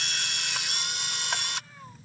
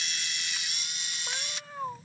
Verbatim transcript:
(no speech)